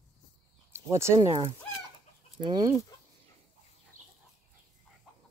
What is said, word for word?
What's in there? Hmm?